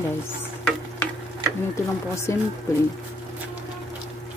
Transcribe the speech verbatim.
Guys, ganito lang po simple.